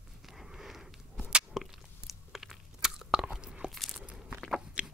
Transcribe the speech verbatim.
(no speech)